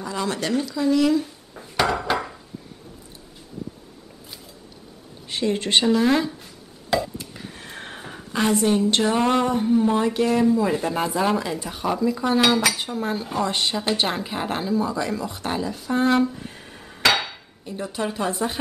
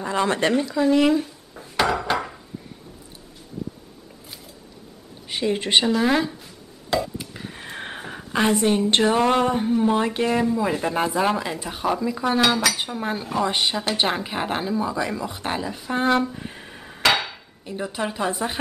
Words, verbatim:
حالا آماده میکنیم شیرجوش من. از اینجا ماگ مورد نظرم انتخاب میکنم بچه. من عاشق جمع کردن ماگای مختلفم. این دوتا رو تازه